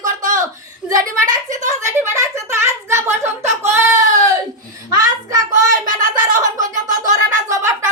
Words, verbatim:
করতো জেঠিমা ডাকছে তো জেঠিমা ডাকছে তো আজগা পর্যন্ত কই আজগা কই ম্যানেজার এখন পর্যন্ত ধরে না জবাবটা